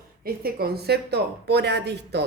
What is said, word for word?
este concepto por Aristóteles.